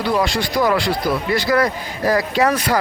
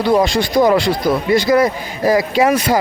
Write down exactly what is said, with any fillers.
শুধু অসুস্থ আর অসুস্থ, বিশেষ করে ক্যান্সার